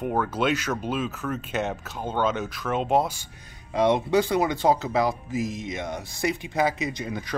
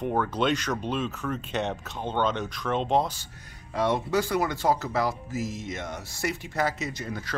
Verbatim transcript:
for Glacier Blue Crew Cab Colorado Trail Boss. I uh, mostly want to talk about the uh, safety package and the trail